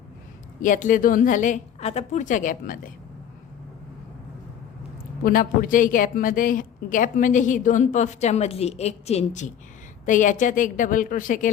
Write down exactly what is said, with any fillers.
यातले दोन झाले. आता पुढच्या गॅपमध्ये पुन्हा पुढच्याही गॅपमध्ये, गॅप म्हणजे ही दोन पफच्या मधली एक चेनची, तर याच्यात एक डबल क्रोशे केला.